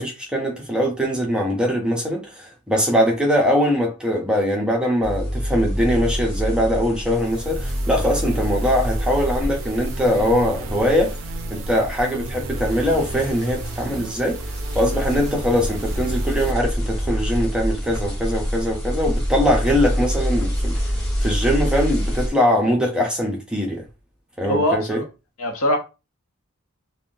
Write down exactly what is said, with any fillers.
مفيش مشكلة ان انت في الاول تنزل مع مدرب مثلا، بس بعد كده اول ما ت... بع- يعني بعد ما تفهم الدنيا ماشية ازاي بعد اول شهر مثلا، لا خلاص انت الموضوع هيتحول عندك ان انت اه هواية، انت حاجة بتحب تعملها وفاهم هي بتتعمل ازاي. فاصبح ان انت خلاص انت بتنزل كل يوم عارف انت تدخل الجيم تعمل كذا وكذا وكذا وكذا، وبتطلع غلك مثلا في, في الجيم، فاهم؟ بتطلع مودك احسن بكتير يعني. فاهم أنا هو بتكلم في ايه؟ بصراحه يعني بصراحه